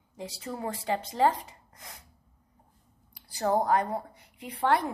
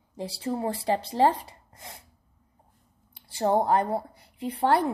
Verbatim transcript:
There's two more steps left. So I won't, if you find